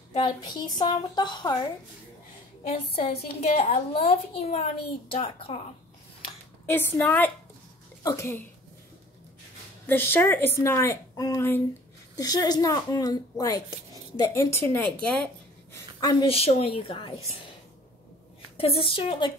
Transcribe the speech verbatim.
Got a peace sign with the heart. And it says you can get it at love imani dot com. It's not, okay. The shirt is not on, the shirt is not on, like, the internet yet. I'm just showing you guys. Because this shirt looks